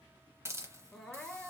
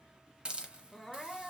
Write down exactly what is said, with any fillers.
(no speech)